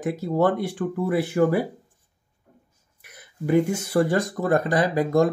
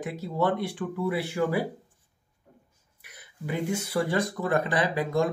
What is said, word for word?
थे कि one is to two ratio में ब्रिटिश सोल्जर्स को रखना है बंगाल